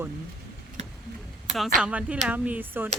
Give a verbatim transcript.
ฝนสองสามวันที่แล้วมีโซน